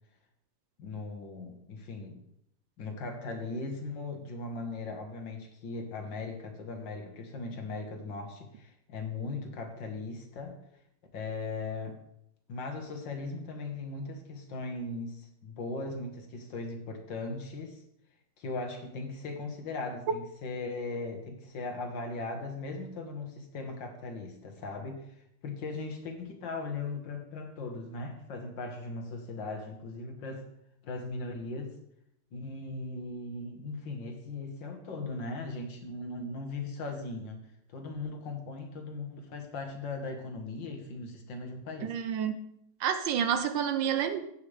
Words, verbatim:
no, enfim, no capitalismo de uma maneira, obviamente que a América, toda a América, principalmente a América do Norte, é muito capitalista, é, mas o socialismo também tem muitas questões boas, muitas questões importantes que eu acho que tem que ser consideradas, tem que ser, tem que ser avaliadas, mesmo estando num sistema capitalista, sabe? Porque a gente tem que estar olhando para todos, né, que fazem parte de uma sociedade, inclusive para as minorias. E, enfim, esse, esse é o todo, né? A gente não, não, não vive sozinho. Todo mundo compõe, todo mundo faz parte da, da economia, enfim, do sistema de um país. É, assim, a nossa economia ela é